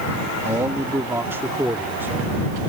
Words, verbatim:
all the DeVox recordings.